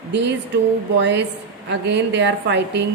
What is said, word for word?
These two boys again they are fighting.